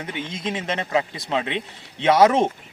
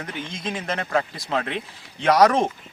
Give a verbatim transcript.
ಅಂದ್ರೆ ಈಗಿನಿಂದಾನೇ ಪ್ರಾಕ್ಟೀಸ್ ಮಾಡ್ರಿ. ಯಾರು